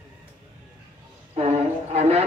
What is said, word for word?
আমার